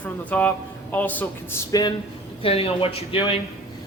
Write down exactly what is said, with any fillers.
from the top. Also can spin depending on what you're doing.